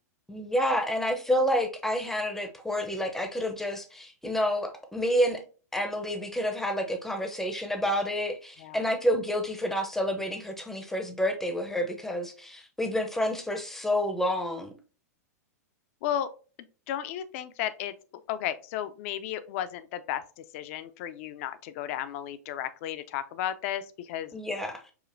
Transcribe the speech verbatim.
Yeah, and I feel like I handled it poorly. Like I could have just, you know, me and Emily, we could have had like a conversation about it. Yeah. And I feel guilty for not celebrating her twenty-first birthday with her because we've been friends for so long. Well, don't you think that it's okay? So maybe it wasn't the best decision for you not to go to Emily directly to talk about this because Yeah.